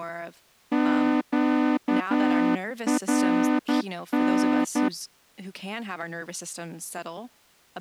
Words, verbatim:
more of um, now that our nervous systems, you know, for those of us who's who can have our nervous systems settle a